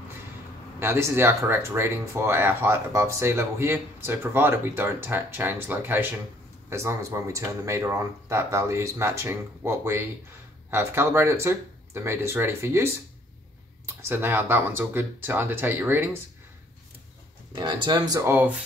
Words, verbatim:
Now this is our correct reading for our height above sea level here, so provided we don't change location, as long as when we turn the meter on, that value is matching what we have calibrated it to, the meter is ready for use. So now that one's all good to undertake your readings. Now in terms of